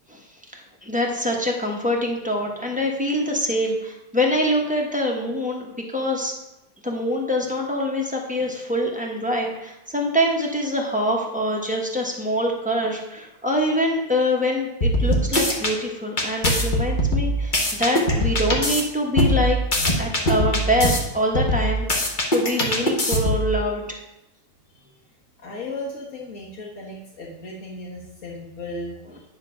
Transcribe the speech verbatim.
That's such a comforting thought, and I feel the same when I look at the moon because the moon does not always appear full and bright. Sometimes it is a half or just a small curve, or even uh, when it looks like beautiful, and it reminds me that we don't need to be like at our best all the time to be meaningful or loved. I also think nature connects everything in a simple